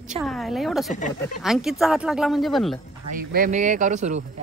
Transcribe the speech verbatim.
छायला एवढं सोपं होतं. अंकितचा हात लागला म्हणजे बनलं. मी काय करू सुरू.